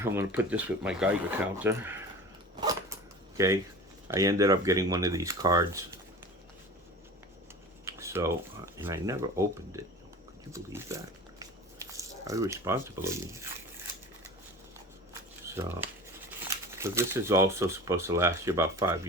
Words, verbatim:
I'm going to put this with my Geiger counter. Okay, I ended up getting one of these cards. So, and I never opened it. Could you believe that? How irresponsible of me. So, so this is also supposed to last you about five years.